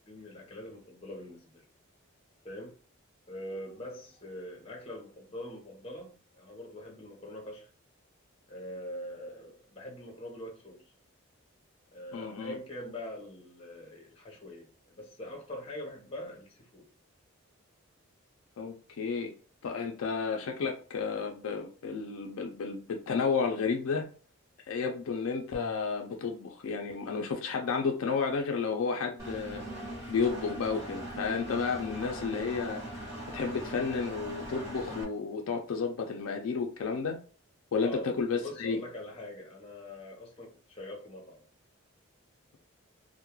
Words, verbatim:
دي من الاكلات المفضله بالنسبه لي، فاهم؟ آه بس آه الاكله المفضله المفضله انا برضو بحب المكرونه فشخ. آه بحب المكرونه بالوايت صوص. آه ايا امم كان بقى ال- الحشو ايه، بس اكتر حاجه بحبها السي فود. اوكي. طب انت شكلك آه، ب- بال... بال... بال... بالتنوع الغريب ده يبدو ان انت بتطبخ. يعني انا ما شفتش حد عنده التنوع ده غير لو هو حد آه، بيطبخ بقى وكده. فانت بقى من الناس اللي هي بتحب تفنن وتطبخ و- وتقعد تظبط المقادير والكلام ده، ولا انت اه بتاكل بس بص اقول لك اي؟ على حاجه، انا اصلا كنت شغال في مطعم.